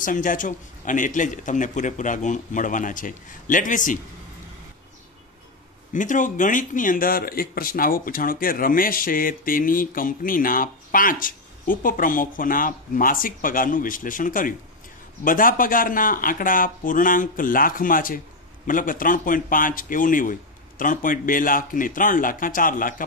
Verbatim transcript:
સમજ્યા છો અને એટલે જ તમને પૂરેપૂરા ગુણ મળવાના છે. લેટ વી સી. મિત્રો, ગણિતની અંદર એક પ્રશ્ન આવો પૂછાણો કે રમેશે તેની કંપનીના પાંચ ઉપપ્રમુખોના માસિક પગારનું વિશ્લેષણ કર્યું. બધા પગારના આંકડા પૂર્ણાંક લાખમાં છે, મતલબ કે ત્રણ પોઈન્ટ પાંચ કે એવું નહીં હોય, ત્રણ પોઈન્ટ બે લાખ નહીં, ત્રણ લાખ, ચાર લાખ,